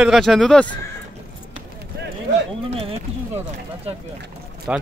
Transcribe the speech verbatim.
Qancha do'st? o'n ming ikki yuz odam, qancha